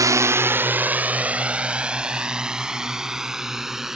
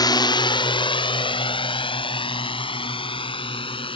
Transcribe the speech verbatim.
(no speech)